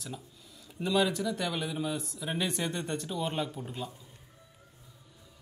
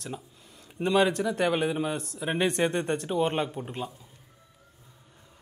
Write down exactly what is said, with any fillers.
இந்த மாதிரி இருந்துச்சுன்னா தேவையில்லை. இது நம்ம ரெண்டையும் சேர்த்து தைச்சிட்டு ஓவர்லாக் போட்டுக்கலாம்.